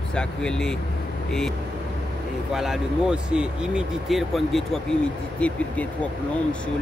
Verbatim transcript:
ça crée les et, et voilà le mot c'est humidité quand il y a trop humidité puis il y a trop plomb sur